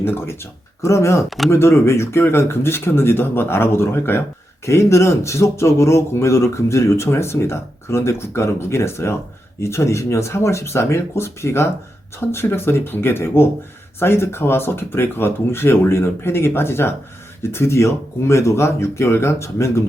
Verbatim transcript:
있는 거겠죠. 그러면 공매도를 왜 육 개월간 금지시켰는지도 한번 알아보도록 할까요? 개인들은 지속적으로 공매도를 금지를 요청을 했습니다. 그런데 국가는 묵인했어요. 이천이십년 삼월 십삼일 코스피가 천칠백 선이 붕괴되고 사이드카와 서킷 브레이커가 동시에 올리는 패닉이 빠지자 드디어 공매도가 육 개월간 전면 금지